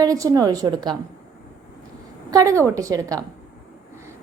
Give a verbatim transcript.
വെളിച്ചെണ്ണ ഒഴിച്ചു കൊടുക്കാം. കടുക് പൊട്ടിച്ചെടുക്കാം.